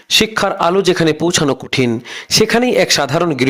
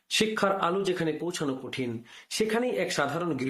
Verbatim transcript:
শিক্ষার আলো যেখানে পৌঁছানো কঠিন, সেখানেই এক সাধারণ গৃহ